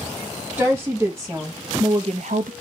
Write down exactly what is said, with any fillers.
Darcy did so. Mulligan held